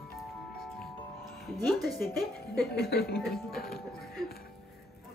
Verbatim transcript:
じっとしてて。